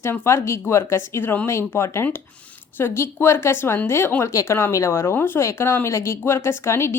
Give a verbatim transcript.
System for kick workers, இது ரொம்ப important. So kick workers வந்து உங்களுக்கு எக்கனாமியில் வரும். So எக்கனாமியில் kick ஒர்க்கர்ஸ்க்காண்டி